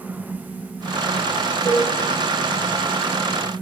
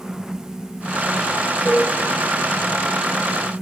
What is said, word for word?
(no speech)